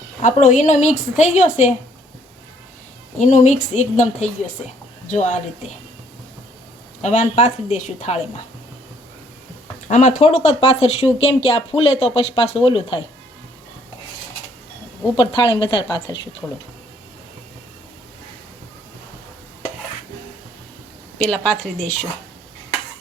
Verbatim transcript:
આપણો ઈનો મિક્સ થઈ ગયો છે, ઈનો મિક્સ એકદમ થઈ ગયો છે જો આ રીતે. હવે આને પાથરી દઈશું થાળીમાં. આમાં થોડુંક જ પાથરશું કેમ કે આ ફૂલે તો પછી પાછું ઓલું થાય. ઉપર થાળીમાં વધારે પાથરશું થોડુંક. પેલા પાથરી દઈશું.